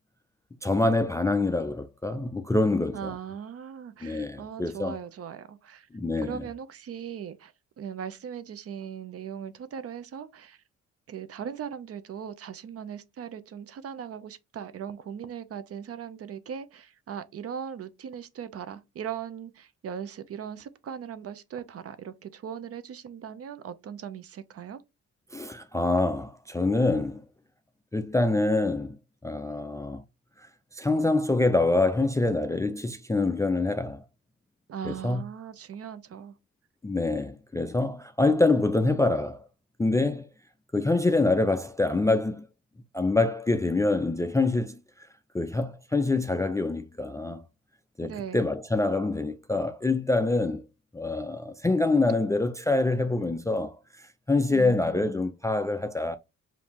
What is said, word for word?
저만의 반항이라 그럴까? 뭐 그런 거죠. 아. 네. 아 그래서 좋아요, 좋아요. 네네. 그러면 혹시 그 말씀해 주신 내용을 토대로 해서 그 다른 사람들도 '자신만의 스타일을 좀 찾아 나가고 싶다.' 이런 고민을 가진 사람들에게 "아 이런 루틴을 시도해 봐라. 이런 연습, 이런 습관을 한번 시도해 봐라." 이렇게 조언을 해 주신다면 어떤 점이 있을까요? 아 저는 일단은 어 "상상 속의 나와 현실의 나를 일치시키는 훈련을 해라." 그래서 아 중요하죠. 네. 그래서 "아 일단은 뭐든 해 봐라." 근데 그 현실의 나를 봤을 때 안 맞 안 맞게 되면 인제 현실 그 현 현실 자각이 오니까 이제 그때 네. 맞춰 나가면 되니까 일단은 어 생각나는 대로 트라이를 해 보면서 '현실의 음. 나를 좀 파악을 하자.'